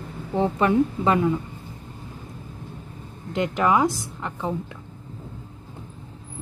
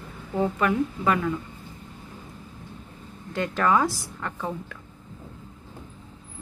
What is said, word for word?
Open பண்ணணும். Debtors account